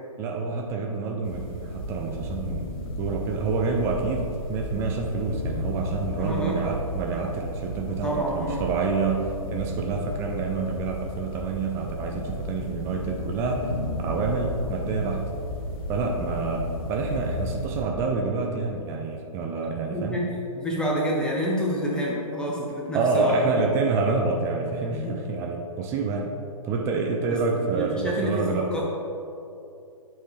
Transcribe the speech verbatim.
لا هو حتى جاب رونالدو م- حتى لو مش عشان كورة وكده، هو جايبه أكيد مية في المية عشان فلوس. يعني هو عشان رونالدو اه مبيعات مبيعات التيشيرتات بتاعته طبعا بتبقى مش اه طبيعية. الناس كلها فاكراه من أيام ما كان بيلعب في ألفين وتمانية، فهتبقى عايزة تشوفه تاني في اليونايتد. كلها عوامل مادية بحتة. فلا ما بل احنا احنا ستاشر على الدوري دلوقتي يعني يعني ولا يعني فاهم. مفيش بعد كده يعني، انتوا الختام خلاص، انتوا بتنافسوا اه احنا على. الاثنين هنهبط يعني فاهم يعني مصيبة يعني. طب انت ايه انت ايه بس رايك في يعني في شايف ان في برشلونة دلوقتي؟ صفقات